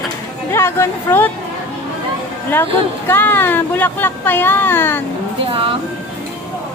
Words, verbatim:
Dragon fruit. Lagot ka. Bulaklak pa yan. Hindi ah.